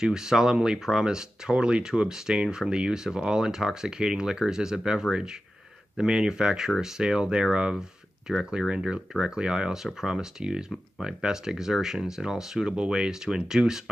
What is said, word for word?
do solemnly promise totally to abstain from the use of all intoxicating liquors as a beverage, the manufacture or sale thereof, directly or indirectly, I also promise to use my best exertions in all suitable ways to induce